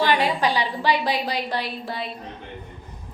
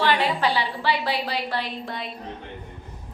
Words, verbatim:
എല്ലാവർക്കും bye bye bye bye bye.